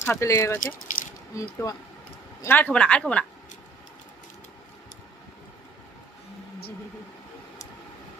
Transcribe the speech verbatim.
হাতে লেগে গেছে তো আর খাবো না আর খাবো না